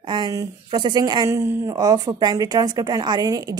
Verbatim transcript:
and processing and of primary transcript and R N A